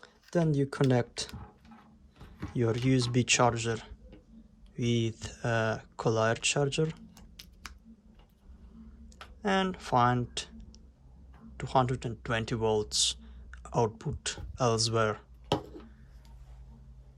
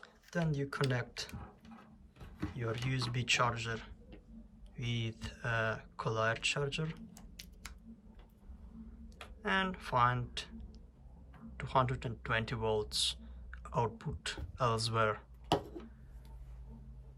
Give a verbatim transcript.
Then you connect your U S B charger with a Collier charger and find two hundred twenty volts output elsewhere.